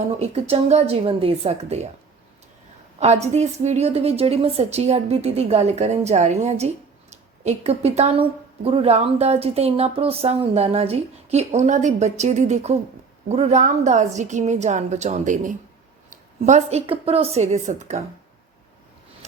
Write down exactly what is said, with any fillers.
ਨੂੰ ਇੱਕ ਚੰਗਾ ਜੀਵਨ ਦੇ ਸਕਦੇ ਆ। ਅੱਜ ਦੀ ਇਸ ਵੀਡੀਓ ਦੇ ਵਿੱਚ ਜਿਹੜੀ ਮੈਂ ਸੱਚੀ ਹੱਡਬੀਤੀ ਦੀ ਗੱਲ ਕਰਨ ਜਾ ਰਹੀ ਹਾਂ ਜੀ, ਇੱਕ ਪਿਤਾ ਨੂੰ ਗੁਰੂ ਰਾਮਦਾਸ ਜੀ ਤੇ ਇੰਨਾ ਭਰੋਸਾ ਹੁੰਦਾ ਨਾ ਜੀ ਕਿ ਉਹਨਾਂ ਦੇ ਬੱਚੇ ਦੀ ਦੇਖੋ ਗੁਰੂ ਰਾਮਦਾਸ ਜੀ ਕਿਵੇਂ ਜਾਨ ਬਚਾਉਂਦੇ ਨੇ, ਬਸ ਇੱਕ ਭਰੋਸੇ ਦੇ ਸਦਕਾ।